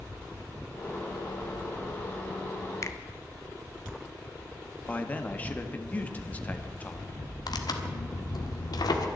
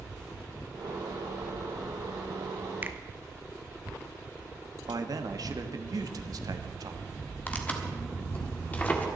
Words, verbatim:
By then I should have been used to this type of talk.